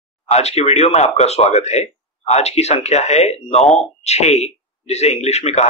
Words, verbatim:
आज की वीडियो में आपका स्वागत है। आज की संख्या है नौ छह, जिसे इंग्लिश में कहा